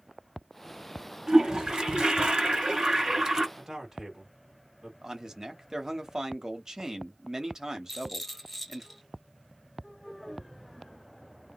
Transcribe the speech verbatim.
At our table. Look. On his neck, there hung a fine gold chain, many times doubled, and